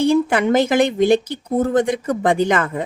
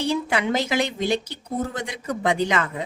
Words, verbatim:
தன்மைகளை விளக்கி கூறுவதற்கு பதிலாக